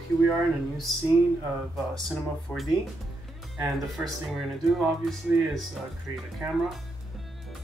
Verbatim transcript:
Here we are in a new scene of uh, Cinema four D, and the first thing we're going to do obviously is uh, create a camera.